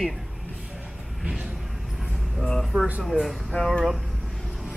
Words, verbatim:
Uh, first I'm going to power up